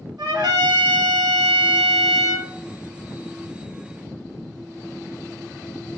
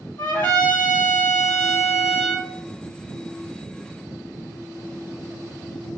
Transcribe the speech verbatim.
(no speech)